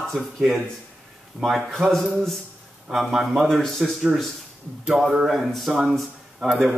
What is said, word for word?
lots of kids. My cousins, uh, my mother's sister's daughter and sons, uh, there were